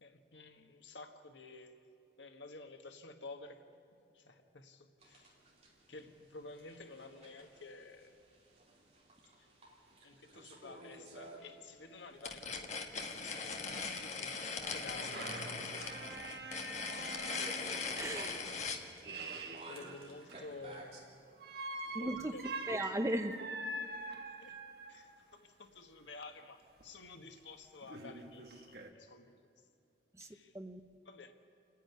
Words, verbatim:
Eh, un sacco di... eh, immagino le persone povere, cioè, adesso, che probabilmente non hanno neanche un tetto sopra la testa e si vedono arrivare. Molto surreale. Molto surreale, ma sono disposto a dare il scherzo. Assolutamente. Va bene.